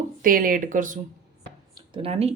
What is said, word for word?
તેલ એડ કરશું. તો નાની